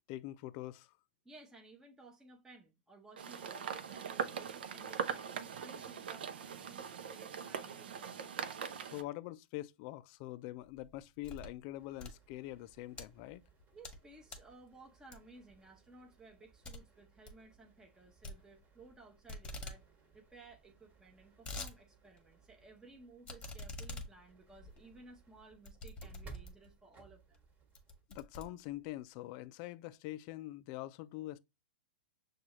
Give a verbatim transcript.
taking photos. Yes, and even tossing a pen or watching a movie silently becomes punishment. Forgetting ideas and dreams. So what about spacewalks? So they mu- that must feel incredible and scary at the same time, right? These space uh, walks are amazing. Astronauts wear big suits with helmets and theaters, so they float outside repair, repair equipment and perform experiments. So every move is carefully planned because even a small mistake can be dangerous for all of them. That sounds intense. So inside the station, they also do a